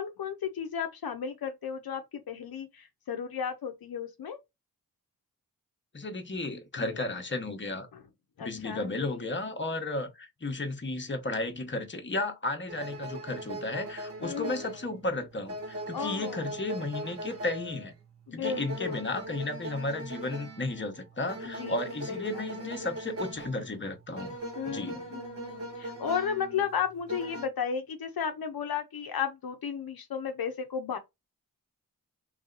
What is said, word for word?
कौन-कौन सी चीज़ें आप शामिल करते हो जो आपकी पहली ज़रूरियात होती है उसमें? जैसे देखिए, घर का राशन हो गया, बिजली अच्छा, का बिल हो गया और ट्यूशन फीस या पढ़ाई के खर्चे या आने-जाने का जो खर्च होता है, उसको मैं सबसे ऊपर रखता हूँ। क्योंकि ये ओह! खर्चे महीने के तय ही हैं, क्योंकि इनके बिल्कुल, बिना कहीं न कहीं हमारा जीवन नहीं चल सकता जी, और इसीलिए मैं इन्हें सबसे उच्च दर्जे पे रखता हूँ। जी। हुँ, हुँ। और मतलब आप मुझे ये बताइए कि जैसे आपने बोला कि आप दो तीन हिस्सों में पैसे को बा